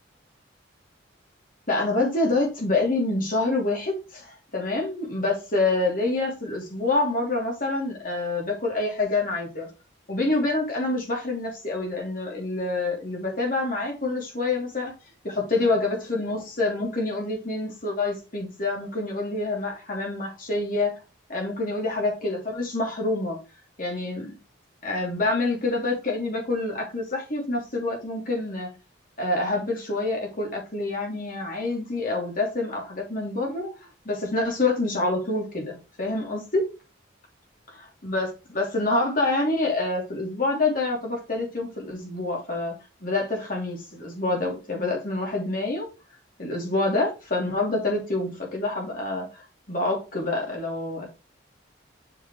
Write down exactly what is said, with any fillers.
لأ، أنا بادية diet بقى لي من شهر واحد تمام، بس ليّا في الأسبوع مرّة مثلًا آآ باكل أي حاجة أنا عايزاها، وبيني وبينك أنا مش باحرم نفسي أوي، لإن ال اللي باتابع معاه كل شوية مثلًا يحط لي وجبات في النُص، ممكن يقول لي اتنين slice بيتزا، ممكن يقول لي م حمام محشية، آآ ممكن يقول لي حاجات كده، فمش محرومة، يعني آآ باعمل كده diet كإني باكل أكل صحّي، وفي نفس الوقت ممكن آآ أهبِّل شوية آكل أكل يعني عادي أو دسم أو حاجات من برّه، بس في نفس الوقت مش على طول كده، فاهم قصدي؟ بس، بس النهارده يعني آآ في الأسبوع ده، ده يعتبر تالت يوم في الأسبوع، فبدأت الخميس الأسبوع دوّة، يعني بدأت من واحد مايو الأسبوع ده، فالنهارده تالت يوم، فكده هابقى باعُك بقى لو